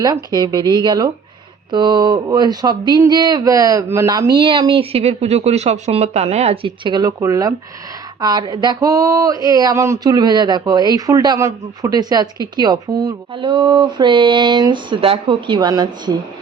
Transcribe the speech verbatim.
এলাম, খেয়ে বেরিয়ে গেল। তো ওই সব দিন যে নামিয়ে আমি শিবের পুজো করি সব সোমবার তা নয়, আজ ইচ্ছে গেল করলাম। আর দেখো এ আমার চুল ভেজা, দেখো এই ফুলটা আমার ফুটেছে আজকে, কি অপূর্ব। হ্যালো ফ্রেন্ডস, দেখো কি বানাচ্ছি।